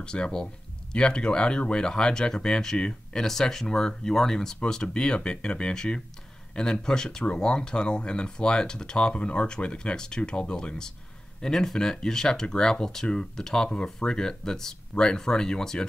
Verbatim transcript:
for example, you have to go out of your way to hijack a Banshee in a section where you aren't even supposed to be a ba in a Banshee, and then push it through a long tunnel, and then fly it to the top of an archway that connects two tall buildings. In Infinite, you just have to grapple to the top of a frigate that's right in front of you once you enter